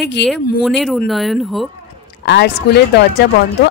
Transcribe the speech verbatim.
গিয়ে মনের উন্নয়ন হোক। আর স্কুলের দরজা বন্ধ